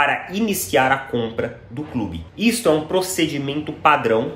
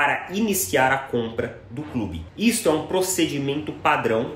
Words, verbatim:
para iniciar a compra do clube. Isto é um procedimento padrão